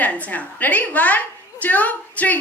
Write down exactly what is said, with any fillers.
Dance. Ready? One, two, three.